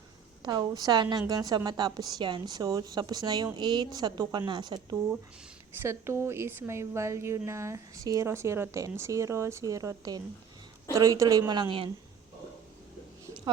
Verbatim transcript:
thousand hanggang sa matapos yan. So, tapos na yung eight, sa two ka na. Sa two, sa two is may value na zero, zero, ten. zero, zero, ten. Tuloy-tuloy mo lang yan.